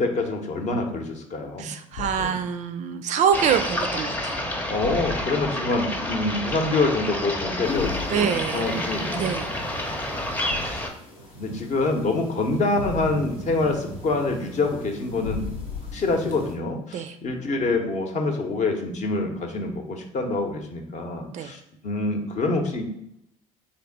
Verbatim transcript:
때까지는 혹시 얼마나 걸리셨을까요? 한 사오 개월 걸렸던 것 같아요. 어 그래도 지금 음 이삼 개월 정도 거의 다 돼서 네. 네. 근데 지금 너무 건강한 생활 습관을 유지하고 계신 거는 확실하시거든요. 네. 일 주일에 뭐 삼 에서 오 회 좀 짐을 가시는 거고 식단도 하고 계시니까. 네. 음 그럼 혹시